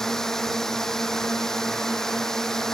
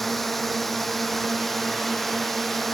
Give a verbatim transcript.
(no speech)